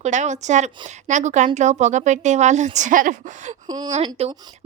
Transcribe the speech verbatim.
కూడా వచ్చారు. నాకు కంట్లో పొగ పెట్టే వాళ్ళు వచ్చారు అంటూ